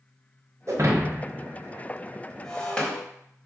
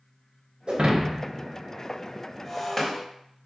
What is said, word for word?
(no speech)